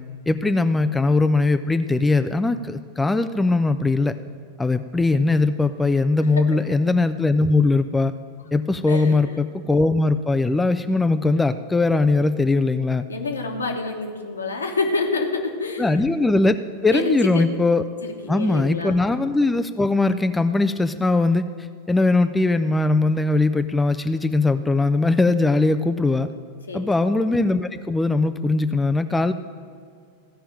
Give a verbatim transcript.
எப்படி நம்ம கணவரோ, மனைவியோ எப்படின்னு தெரியாது. ஆனா க காதல் திருமணம் அப்படி இல்ல. அவ எப்படி என்ன எதிர்பார்ப்பா? எந்த மூட்ல எந்த நேரத்தில எந்த மூட்ல இருப்பா? எப்போ சோகமா இருப்பா? எப்போ கோவமா இருப்பா? எல்லா விஷயமும் நமக்கு வந்து அக்க வேற, ஆணி வேற தெரியும் இல்லைங்களா? என்னங்க ரொம்ப அடி வாங்கியிருக்கீங்க போல. இல்ல அடி வாங்குறதில்ல தெரிஞ்சிரும். தெரிஞ்சு இப்போ வச்சிருக்கீங்க ஆமா. இப்போ இல்லைங்களா? நான் வந்து ஏதோ சோகமா இருக்கேன். கம்பெனி ஸ்ட்ரெஸ்னா அவ வந்து என்ன வேணும்? டீ வேணுமா? நம்ம வந்து எங்க வெளிய போயிட்டு வரலாம். சில்லி சிக்கன் சாப்பிட்டு வரலாம். அந்த மாரி ஏதாவது ஜாலியா கூப்பிடுவா. சரி, அப்போ சரி. அவங்களுமே இந்த மாரி இருக்கும்போது நம்மளும் புரிஞ்சுக்கணும். ஆனா கால்